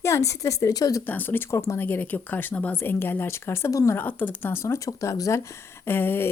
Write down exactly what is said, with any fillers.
Yani stresleri çözdükten sonra hiç korkmana gerek yok. Karşına bazı engeller çıkarsa bunları atladıktan sonra çok daha güzel e,